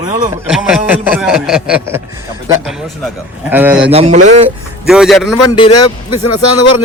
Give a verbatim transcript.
അതെ അതെ നമ്മള് ജോയി ചേട്ടന്റെ വണ്ടിയുടെ ബിസിനസ് ആണെന്ന് പറഞ്ഞു.